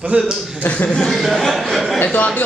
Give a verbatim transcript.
不是，哎，对啊，六。